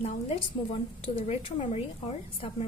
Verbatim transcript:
Now let's move on to the retro memory or sub memory.